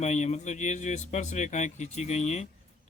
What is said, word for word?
भाई हैं, मतलब ये जो स्पर्श रेखाएं खींची गई हैं